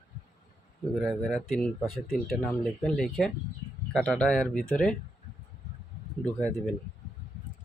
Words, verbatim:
ঘুরে ঘুরে তিন পাশে তিনটে নাম লিখবেন, লিখে কাঁটাটা এর ভিতরে ঢুকাই দিবেন।